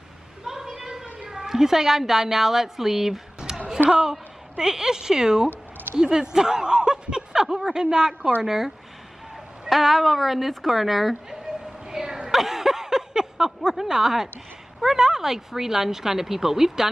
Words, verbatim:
He's saying, I'm done now, let's leave. So, the issue is that Sophie's over in that corner, and I'm over in this corner. Yeah, we're not, we're not like free lunch kind of people. We've done